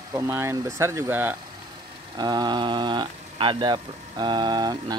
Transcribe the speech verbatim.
pemain besar juga uh, ada uh,